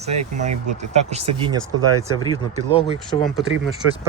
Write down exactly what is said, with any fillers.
Все як має бути. Також сидіння складається в рівну підлогу, якщо вам потрібно щось